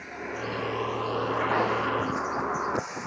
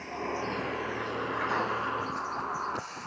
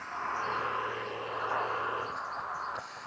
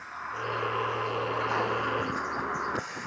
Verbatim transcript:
(no speech)